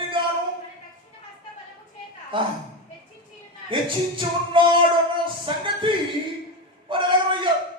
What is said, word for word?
హెచ్చించి ఉన్నాడు అన్న సంగతి